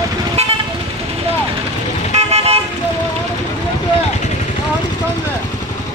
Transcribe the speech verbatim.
(no speech)